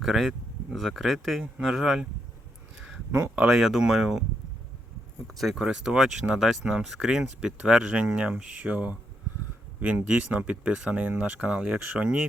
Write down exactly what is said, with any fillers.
закритий, на жаль. Ну, але я думаю, цей користувач надасть нам скрін з підтвердженням, що він дійсно підписаний на наш канал. Якщо ні,